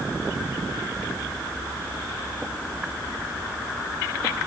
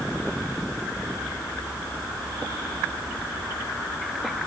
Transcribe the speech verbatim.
(no speech)